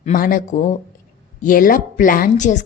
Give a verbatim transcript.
మనకు ఎలా ప్లాన్ చేసుకు